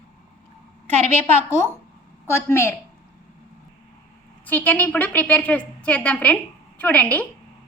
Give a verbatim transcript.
కరివేపాకు, కొత్తిమీర. చికెన్ ఇప్పుడు ప్రిపేర్ చేద్దాం ఫ్రెండ్స్. చూడండి,